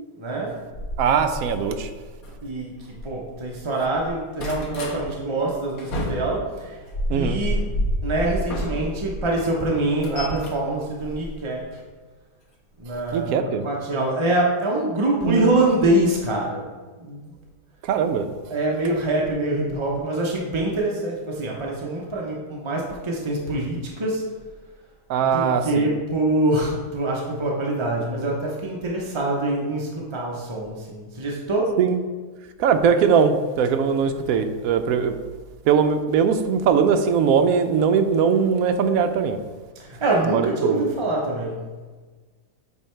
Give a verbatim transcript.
né? Ah, sim, Adult. E que, pô, tá estourado e realmente gosto das músicas dela. Uhum. E, né, recentemente apareceu pra mim a performance do Kneecap. Kneecap? É, é um grupo irlandês, cara. Caramba! É meio rap, meio hip hop, mas eu achei bem interessante. Tipo assim, apareceu muito pra mim mais por questões políticas ah, do que por, por, acho que pela qualidade. Mas eu até fiquei interessado em, em escutar o som, assim. Você já escutou? Sim. Cara, pior que não. Pior que eu não, não escutei. Pelo menos falando assim, o nome não, me, não, não é familiar pra mim. É, eu nunca tinha ouvido falar também.